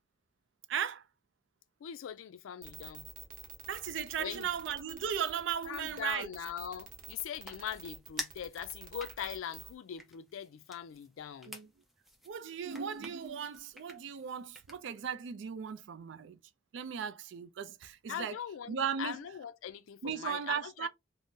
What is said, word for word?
Huh? Who is holding the family down? That is a When traditional one. You do your normal calm women down right. now. You say the man dey protect. As you go Thailand, who dey protect the family down? What do you what do you want? What do you want? What exactly do you want from marriage? Let me ask you, because it's I like don't want you are I mis- don't want anything from marriage. I'm not trying misunderstanding.